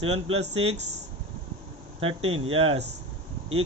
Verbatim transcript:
seven plus six, thirteen. Yes.